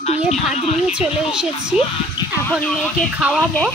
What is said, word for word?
দিয়ে ভাত নিয়ে চলে এসেছি, এখন মেয়েকে খাওয়াবো।